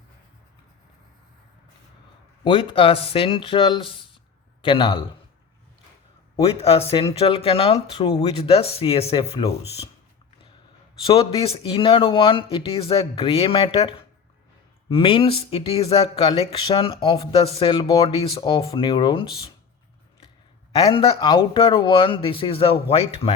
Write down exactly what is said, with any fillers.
With a central canal. With a central canal through which the C S A flows. So this inner one, it is a grey matter, means it is a collection of the cell bodies of neurons, and the outer one, this is a white matter.